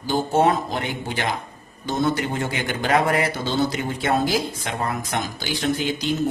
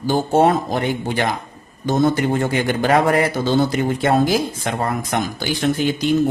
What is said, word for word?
दो कोण और एक भुजा, दोनों त्रिभुजों के अगर बराबर है तो दोनों त्रिभुज क्या होंगे, सर्वांग सम। तो इस ढंग से ये तीन